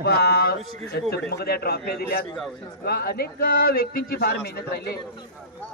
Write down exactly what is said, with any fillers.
त्या ट्रॉफी दिल्या. अनेक व्यक्तींची फार मेहनत राहिली.